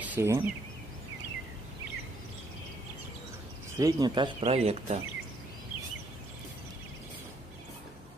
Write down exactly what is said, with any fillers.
Средний этаж проекта.